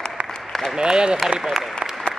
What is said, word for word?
Las medallas de Harry Potter.